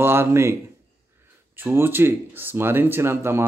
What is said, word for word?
వారిని చూచి స్మరించినంత